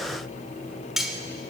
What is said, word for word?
(no speech)